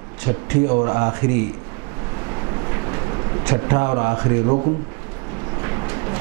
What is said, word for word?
छठी और आखिरी छठा और आखिरी रुकन